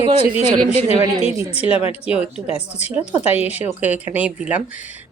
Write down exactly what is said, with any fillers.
Actually ছোট পিসিদের বাড়িতেই দিচ্ছিলাম আর কি, ও একটু ব্যস্ত ছিল তো তাই এসে ওকে এখানেই দিলাম।